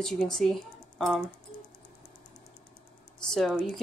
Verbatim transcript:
as you can see. Um, so you can